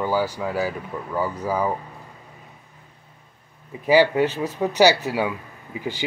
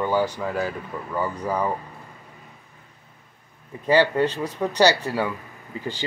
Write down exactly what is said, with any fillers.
Last night I had to put rugs out. The catfish was protecting them because she